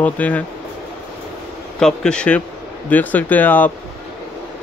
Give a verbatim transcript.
होते हैं। कप के शेप देख सकते हैं आप।